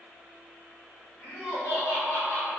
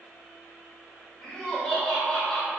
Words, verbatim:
(no speech)